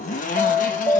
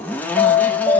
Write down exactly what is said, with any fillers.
(no speech)